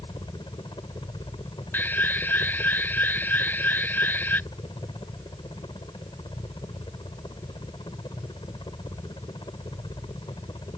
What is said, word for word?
(no speech)